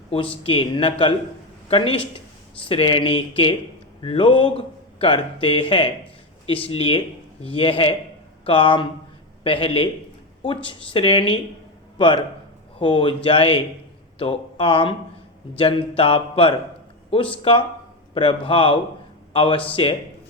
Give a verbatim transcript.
उसकी नकल कनिष्ठ श्रेणी के लोग करते हैं, इसलिए यह काम पहले उच्च श्रेणी पर हो जाए तो आम जनता पर उसका प्रभाव अवश्य